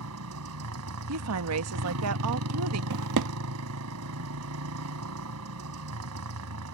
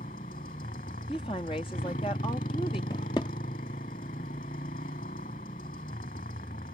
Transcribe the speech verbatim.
You find races like that all through the